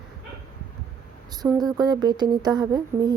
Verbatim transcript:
সুন্দর করে বেটে নিতে হবে মিহি